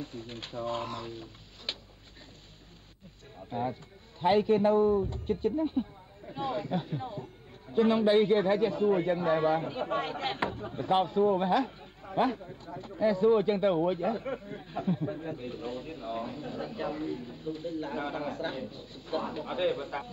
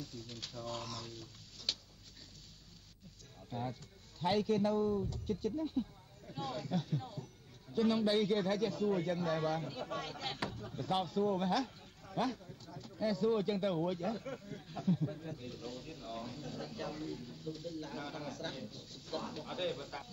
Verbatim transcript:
thay cái nâu chít chít đấy trên nông đây kia thấy chưa xua chân này bà cao xua mà hả hả e xua chân tao hùa chứ